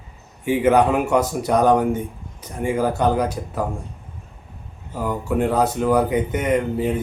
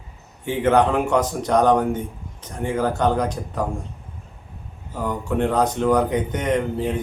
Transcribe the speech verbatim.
ఈ గ్రహణం కోసం చాలామంది అనేక రకాలుగా చెప్తా ఉన్నారు. కొన్ని రాశుల వారికి అయితే మేలు